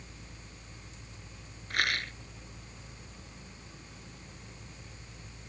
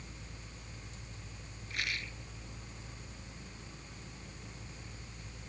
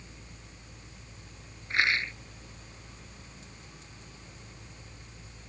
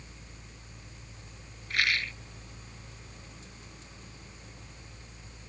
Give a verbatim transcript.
(no speech)